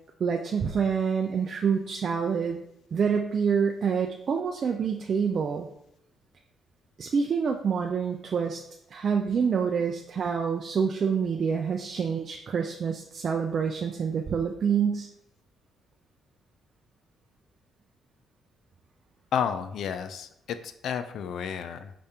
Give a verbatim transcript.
Leche plan and fruit salad that appear at almost every table. Speaking of modern twists, have you noticed how social media has changed Christmas celebrations in the Philippines? Oh, yes, it's everywhere.